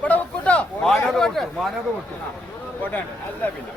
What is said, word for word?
മാനൊക്കെ വിട്ടു മാനൊക്കെ വിട്ടു പോട്ടെ അല്ല പിന്നെ